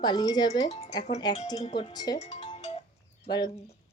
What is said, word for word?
পালিয়ে যাবে, এখন অ্যাক্টিং করছে।